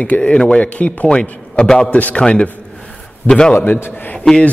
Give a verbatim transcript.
In a way, a key point about this kind of development is